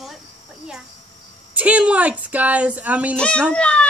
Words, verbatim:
But yeah. ten likes, guys. I mean, it's not.